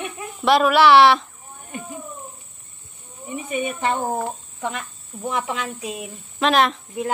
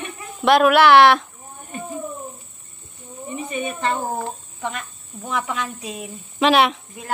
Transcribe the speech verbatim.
Barulah. Ini saya tahu bunga pengantin. Mana? Bila